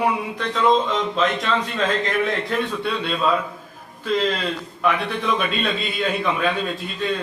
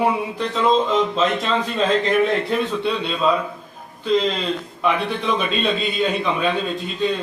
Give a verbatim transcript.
ਹੁਣ ਤੇ ਚਲੋ ਬਾਈ ਚਾਂਸ ਹੀ ਵੈਸੇ ਕਿਸੇ ਵੇਲੇ ਇੱਥੇ ਵੀ ਸੁੱਤੇ ਹੁੰਦੇ ਬਾਹਰ, ਤੇ ਅੱਜ ਤੇ ਚਲੋ ਗੱਡੀ ਲੱਗੀ ਸੀ, ਅਸੀਂ ਕਮਰਿਆਂ ਦੇ ਵਿੱਚ ਹੀ ਤੇ